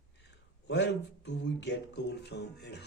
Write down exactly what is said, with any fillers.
Where do we get coal from and